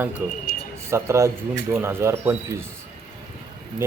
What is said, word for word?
दिनांक सतरा जून दोन हजार पंचवीस